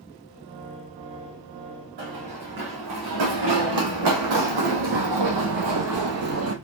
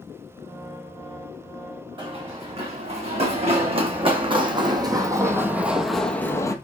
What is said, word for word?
(no speech)